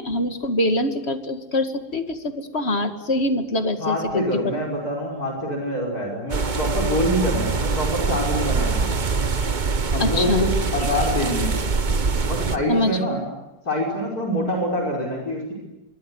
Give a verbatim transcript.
हम इसको बेलन से कर कर सकते हैं कि सिर्फ उसको हाथ से ही मतलब ऐसे हाथ ऐसे से करके करो, मैं बता रहा हूँ, हाथ से करने में ज्यादा फायदा है। मैं प्रॉपर गोल नहीं करना है, मैं प्रॉपर चांद नहीं बनाना है। हमने अच्छा। उसको आकार दे दी है। और साइड्स में समझ ना, गई। साइड्स में ना थोड़ा मोटा मोटा कर देना कि उसकी